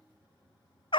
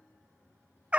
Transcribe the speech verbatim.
(no speech)